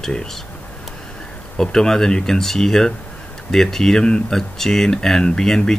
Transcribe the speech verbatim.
trades. Optimize, and you can see here the Ethereum uh, chain and B N B